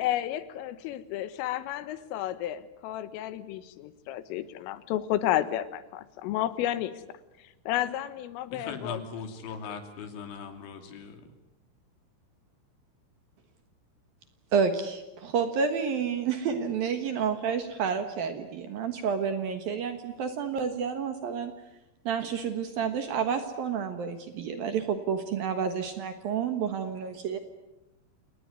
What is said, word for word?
یک چیز شهروند ساده کارگری بیش نیست راضیه جونم، تو خود اذیت نکن، مافیا نیستم به نظرم. نیما به پست رو حرف بزنه هم راضیه. اوکی خب ببین نگین آخرش خراب کردی دیگه. من ترابل میکری هم که میخواستم راضیه رو مثلا نقشش رو دوست نداشت عوض کنم با یکی دیگه، ولی خب گفتین عوضش نکن با همینو که